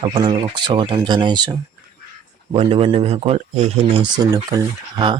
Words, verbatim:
আপোনালোকক স্বাগতম জনাইছোঁ। বন্ধু বান্ধৱীসকল, এইখিনি হৈছে লোকেল হাঁহ।